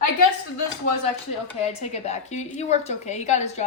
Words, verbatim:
I guess this was actually okay. I take it back. He he worked okay. He got his job.